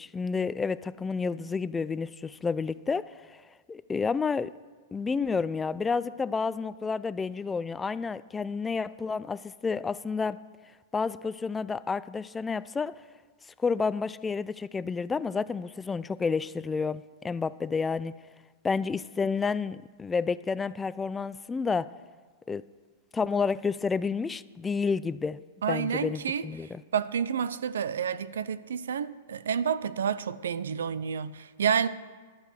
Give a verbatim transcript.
Şimdi evet takımın yıldızı gibi Vinicius'la birlikte. E, ama bilmiyorum ya. Birazcık da bazı noktalarda bencil oynuyor. Aynı kendine yapılan asisti aslında bazı pozisyonlarda arkadaşlarına yapsa skoru bambaşka yere de çekebilirdi ama zaten bu sezon çok eleştiriliyor Mbappe'de yani. Bence istenilen ve beklenen performansını da e, tam olarak gösterebilmiş değil gibi bence Aynen benim fikrim ki göre. bak dünkü maçta da eğer dikkat ettiysen e, Mbappe daha çok bencil oynuyor. Yani